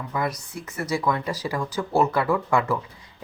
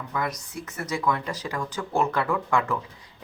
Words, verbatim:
Number সিক্সে যে কয়েনটা সেটা হচ্ছে পোলকা ডট বা ডট।